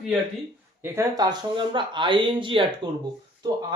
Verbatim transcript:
ক্রিয়াটি, এখানে তার সঙ্গে আমরা আইএনজি অ্যাড করব। তো